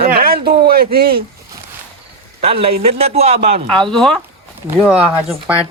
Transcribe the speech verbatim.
ભણ તું હોય થી તાર લઈને જ નતું આવવાનું આવજો હો જો હાજુ પાંચ